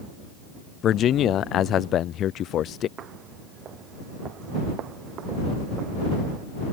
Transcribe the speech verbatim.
Virginia, as has been heretofore stated,